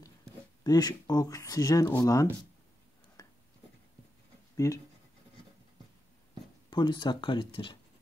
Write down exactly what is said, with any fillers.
beş oksijen olan bir polisakkarittir.